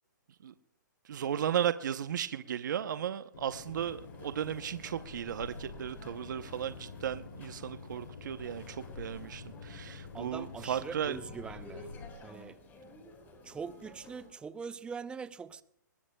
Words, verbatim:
Zorlanarak yazılmış gibi geliyor ama aslında o dönem için çok iyiydi. Hareketleri, tavırları falan cidden insanı korkutuyordu yani çok beğenmiştim. Bu Adam Far aşırı Cry özgüvenli. Hani çok güçlü, çok özgüvenli ve çok